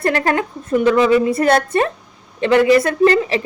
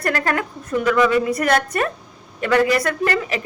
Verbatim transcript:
এখানে খুব সুন্দরভাবে মিশে যাচ্ছে। এবার গ্যাসের ফ্লেম